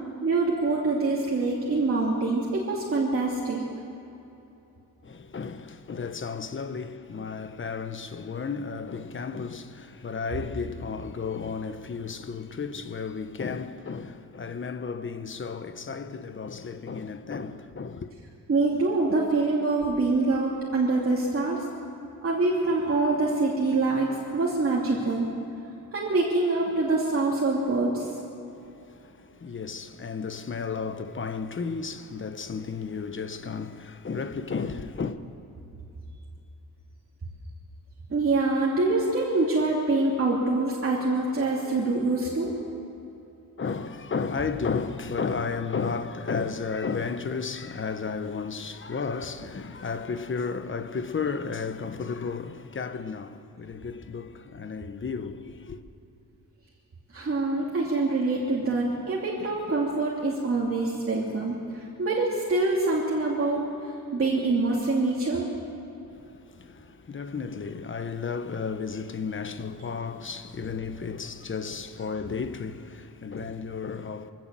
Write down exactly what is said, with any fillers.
We would go to this lake in mountains. It was fantastic. That sounds lovely. My parents weren't uh, big campers, but I did uh, go on a few school trips where we camped. I remember being so excited about sleeping in a tent. Me too, the feeling of being out under the stars, away from all the city lights, was magical. And waking up to the sounds of birds. Yes, and the smell of the pine trees, that's something you just can't replicate. Yeah, do you still enjoy being outdoors as much as you do used to? I do, but I am not as adventurous as I once was. I prefer I prefer a comfortable cabin now with a good book and a view. Hmm, I can relate to that. A bit of comfort is always welcome, but it's still something about being immersed in nature. Definitely, I love uh, visiting national parks, even if it's just for a day trip. The grandeur of